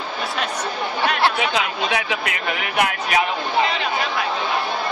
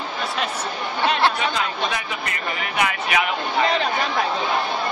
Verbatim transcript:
就可能不在这边，可是在其他的舞台。